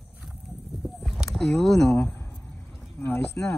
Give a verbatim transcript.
Ayun o. Ayos na.